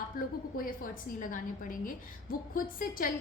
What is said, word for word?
आप लोगों को कोई एफर्ट्स नहीं लगाने पड़ेंगे, वो खुद से चल